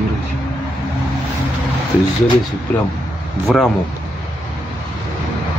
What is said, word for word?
То есть залезть вот прям в раму.